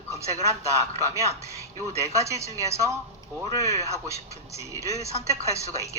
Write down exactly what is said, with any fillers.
검색을 한다. 그러면 이 네 가지 중에서 뭐를 하고 싶은지를 선택할 수가 있겠습니다.